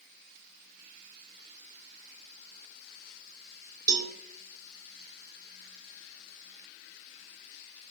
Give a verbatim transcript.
(no speech)